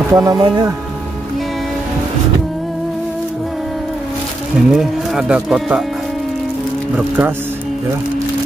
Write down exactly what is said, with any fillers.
Apa namanya? Ini ada kotak berkas ya.